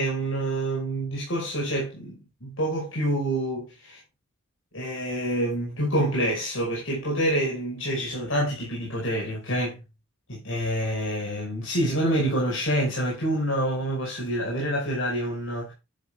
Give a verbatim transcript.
È un un discorso ceh, mhmm, un poco più ehm, più complesso, perché il potere mhmm, ceh ci sono tanti tipi di poteri, okay, e ehm, sì, secondo me riconoscenza, ma è più un come posso dire, avere la Ferrari è un